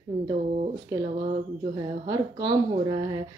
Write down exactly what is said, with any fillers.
तो उसके अलावा जो है हर काम हो रहा है,